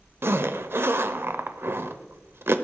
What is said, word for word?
(no speech)